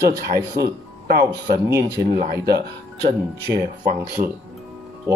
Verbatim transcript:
这才是到神面前来的正确方式。